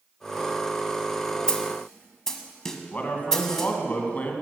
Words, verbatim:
What our friends want, Clem.